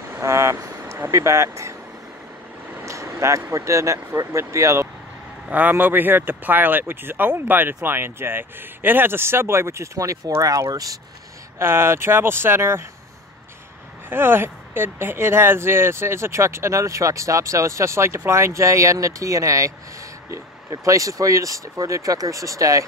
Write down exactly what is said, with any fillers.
Uh, I'll be back. Back with the, with the other. I'm over here at the Pilot, which is owned by the Flying J. It has a subway, which is twenty-four hours. Uh, travel center. Uh, it it has it's, it's a truck another truck stop, so it's just like the Flying J and the T N A. There are places for you to for the truckers to stay.